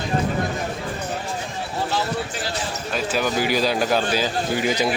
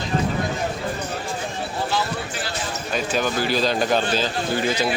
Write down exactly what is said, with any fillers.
ਇੱਥੇ ਆਪਾਂ video the and ਕਰਦੇ ਹਾਂ। ਵੀਡੀਓ ਚੰਗੀ